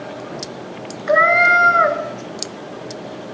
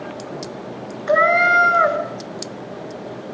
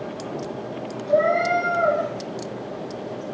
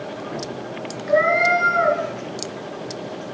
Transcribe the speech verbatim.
(no speech)